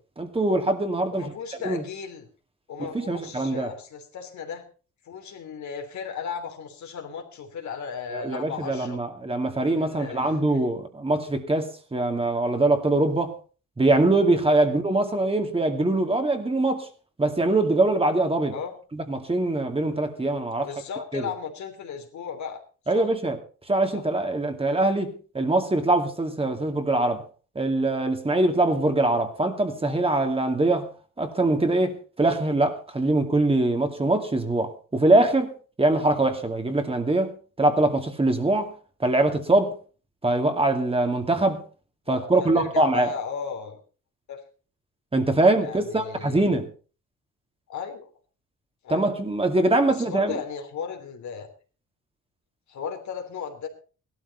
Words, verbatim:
انتوا لحد النهارده ما مش فيهوش بتتكلموا؟ تأجيل وما مفيش يا باشا فيهوش، الكلام ده. اصل استثنى ده، فيهوش ان فرقة لعبة خمستاشر ماتش وفرقة آه، يا لعبة باشا ده عشرة. لما لما فريق مثلا بيبقى عنده ماتش في الكاس في ولا دوري ابطال اوروبا، بيعملوا ايه؟ بيأجلوا له مثلا ايه، مش بيأجلوا له، اه بيأجلوا له ماتش، بس يعملوا له الجوله اللي بعديها دبل. اه عندك ماتشين بينهم ثلاث ايام، انا ما اعرفش حاجه بالظبط، تلعب كده. ماتشين في الاسبوع بقى، ايوه يا صح. باشا، مش معلش، انت لا انت الاهلي المصري بتلعبه في استاد استاد برج العرب، ال- الاسماعيلي بتلعبه في برج العرب، فانت بتسهلها على الانديه اكتر من كده. ايه في الاخر؟ لا، خليه من كل ماتش وماتش اسبوع، وفي الاخر يعمل حركه وحشه بقى، يجيب لك الانديه تلعب ثلاث ماتشات في الاسبوع، فاللعيبه تتصاب، فيوقع المنتخب، فالكره كلها تقع فنرجع بقى، معاه. اه. انت فاهم؟ قصه يعني حزينه. ايوه طب ما فعلا. ت- ما- يا جدعان بس بس برضه يعني حوار ال حوار الثلاث نقط ده